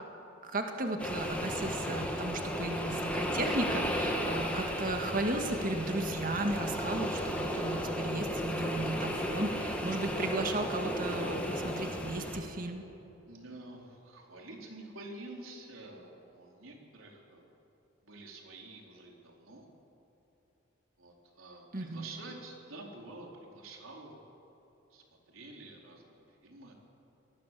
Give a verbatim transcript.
Как ты вот относился к тому, что появилась такая техника? Э, как-то хвалился перед друзьями, рассказывал, что вот у тебя есть видеомагнитофон? Может быть, приглашал кого-то посмотреть вместе фильм? Да, хвалиться не хвалился. У некоторых э, были свои уже давно. Вот, а Мгм. приглашать, да, бывало, приглашал. Смотрели разные фильмы.